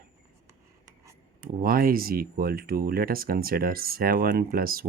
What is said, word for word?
Y is equal to, let us consider seven plus